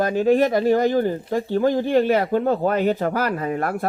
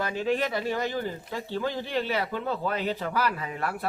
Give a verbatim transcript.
อันนี้ได้เฮ็ดอันนี้ไว้อยู่นี่แต่กี่มาอยู่ที่แรกๆเพิ่นมาขอให้เฮ็ดสะพานให้หลัง